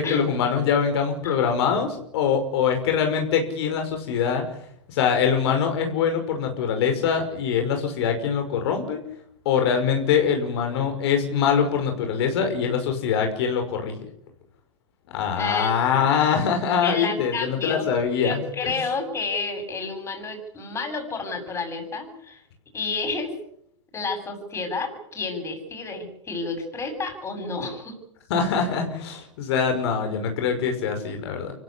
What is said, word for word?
que los humanos ya vengamos programados o, o es que realmente aquí en la sociedad, o sea, el humano es bueno por naturaleza y es la sociedad quien lo corrompe, o realmente el humano es malo por naturaleza y es la sociedad quien lo corrige. Ah, En la viste, eso no te la cambio, sabías. yo creo que el humano es malo por naturaleza y es la sociedad quien decide si lo expresa o no. O sea, no, yo no creo que sea así, la verdad.